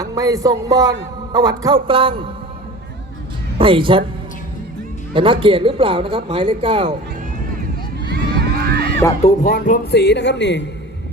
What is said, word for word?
ไม่ส่งบอลตวัดเข้ากลางไม่ชัดแต่นักเกียรติหรือเปล่านะครับหมายเลขเก้าประตูพรพรหมศรีนะครับนี่